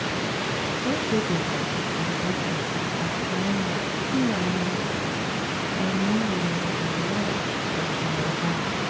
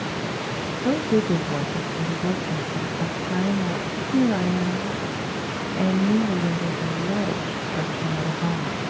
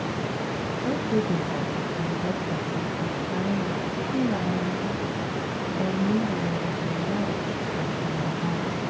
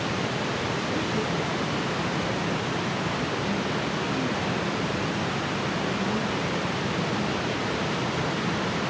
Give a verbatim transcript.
What difficulties and obstacles have challenged P Y M and new related knowledge from our heart?